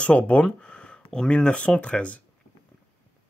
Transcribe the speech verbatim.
Sorbonne en mille neuf cent treize.